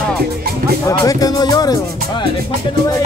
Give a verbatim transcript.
Después que no llore. Ah, después que no vea.